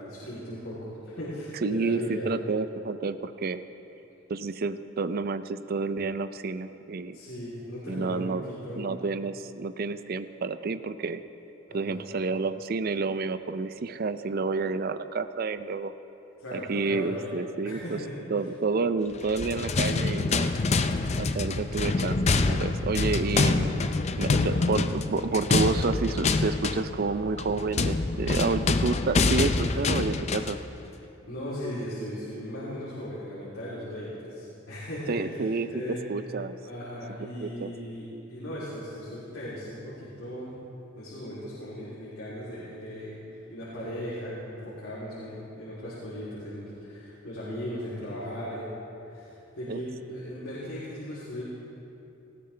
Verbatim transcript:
Sí, un poco. Sí, sí traté de fíjate porque pues dices, "To- no manches todo el día en la oficina y, y no, Nunca un no, poquito, no ¿no? tienes, no tienes tiempo para ti porque, por ejemplo, salía de la oficina y luego me iba por mis hijas y luego ya llegaba a la casa y luego aquí, Practicable. este, sí, pues todo, todo el, todo el día en la calle y ya hasta ahorita tuve chance, ¿cómo ves? Oye, y me- te- por, por, por tu voz así su- te escuchas como muy joven, este, ahorita tú estás, ¿sigues soltero o ya te casas? No, sí, estoy, estoy, más o menos joven, en la mitad de los veinte. Sí, sí, sí te Eh, escuchas, sí ajá, te escuchas. y, y no, estoy, estoy soltero, estoy un poquito en estos momentos como sin, sin ganas de, de, de una pareja, enfocada más bien en otras cositas, en los amigos, en trabajar, en, en, ir- Es, en ver qué, qué sigo estudiando.